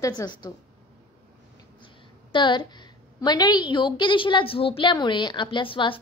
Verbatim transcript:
तच असतो। तर मंडळी, योग्य दिशेला झोपल्यामुळे आपल्या स्वास्थ्य